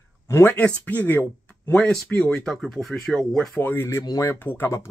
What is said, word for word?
Moins inspiré, moins inspiré en tant que professeur, ouais, faut aller moins pour capable